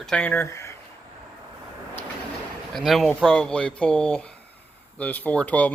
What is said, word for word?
retainer. And then we'll probably pull those four twelve